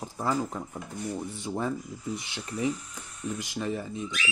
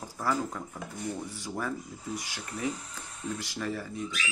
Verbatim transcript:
قطان وكنقدموا الزوان اللي بين الشكلين، لبسنا يعني داك